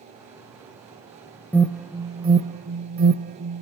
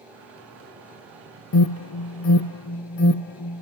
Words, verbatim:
Mm-hmm.